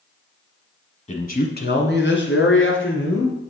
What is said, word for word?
Didn't you tell me this very afternoon?